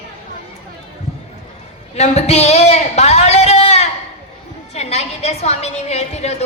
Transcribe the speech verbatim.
ನಂಬುತ್ತಿ ಬಾಳ ಒಳ್ಳೆಯರು. ಚೆನ್ನಾಗಿದೆ ಸ್ವಾಮಿ ನೀವ್ ಹೇಳ್ತಿರೋದು.